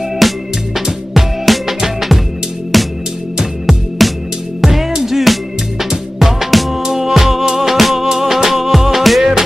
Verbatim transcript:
(no speech)